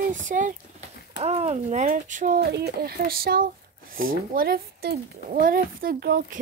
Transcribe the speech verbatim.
It said, um, Manatrol herself. Who? What if the What if the girl killed